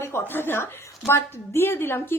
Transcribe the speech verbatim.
কথা না, বাট দিয়ে দিলাম কি